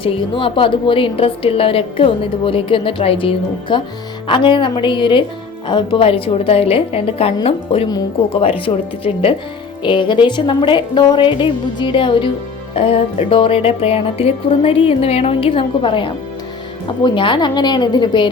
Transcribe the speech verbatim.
ചെയ്യുന്നു. അപ്പോൾ അതുപോലെ ഇൻട്രസ്റ്റ് ഉള്ളവരൊക്കെ ഒന്ന് ഇതുപോലെയൊക്കെ ഒന്ന് ട്രൈ ചെയ്ത് നോക്കുക. അങ്ങനെ നമ്മുടെ ഈ ഒരു ഇപ്പോൾ വരച്ചു കൊടുത്തതിൽ രണ്ട് കണ്ണും ഒരു മൂക്കും ഒക്കെ വരച്ചു കൊടുത്തിട്ടുണ്ട്. ഏകദേശം നമ്മുടെ ഡോറയുടെ ബുജിയുടെ ഒരു ഡോറയുടെ പ്രയാണത്തിലെ കുറുനരി എന്ന് വേണമെങ്കിൽ നമുക്ക് പറയാം. അപ്പോൾ ഞാൻ അങ്ങനെയാണ് ഇതിന് പേര്